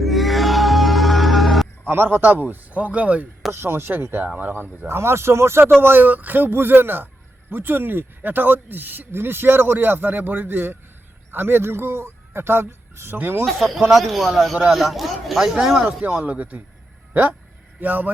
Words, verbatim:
আমার কথা বুঝ হোক ভাই তোর সমস্যা কিটা আমার এখন বুঝা আমার সমস্যা তো ভাই কেউ বুঝে না বুঝছেন নি এটা জিনিস শেয়ার করি আপনারে বলি দিয়ে আমি এদিনকু এটা দিমু সবখানা দিমু আলা করে আলা ভাই তাই মারস্তি আমার লগে তুই হ্যাঁ ইয়া